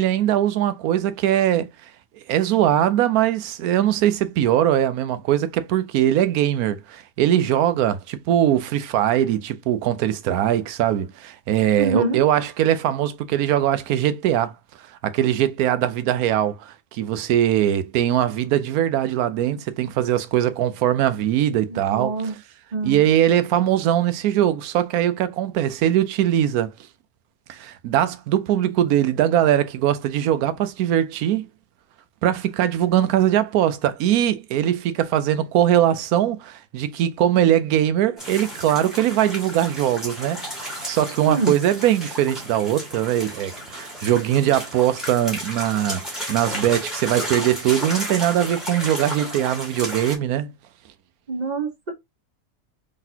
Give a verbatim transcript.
ele ainda usa uma coisa que é, é zoada, mas eu não sei se é pior ou é a mesma coisa, que é porque ele é gamer. Ele joga tipo Free Fire, tipo Counter-Strike, sabe? É, eu, Uhum. eu acho que ele é famoso porque ele joga, eu acho que é G T A. Aquele G T A da vida real, que você tem uma vida de verdade lá dentro, você tem que fazer as coisas conforme a vida e tal. E Nossa. aí ele é famosão nesse jogo. Só que aí o que acontece? Ele utiliza das, do público dele, da galera que gosta de jogar pra se divertir, pra ficar divulgando casa de aposta. E ele fica fazendo correlação de que, como ele é gamer, ele, claro que ele vai divulgar jogos, né? Só que uma coisa é bem diferente da outra, né? É joguinho de aposta na, nas bets que você vai perder tudo, não tem nada a ver com jogar G T A no videogame, né? Nossa.